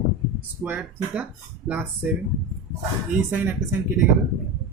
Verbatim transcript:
square theta plus seven, এই sign একটা sign কেটে গেল,